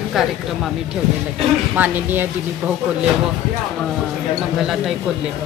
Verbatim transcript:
कार्यक्रम आम्ही ठेवलेला आहे. माननीय दिलीप भाऊ कोल्हे व मंगलाताई कोल्हे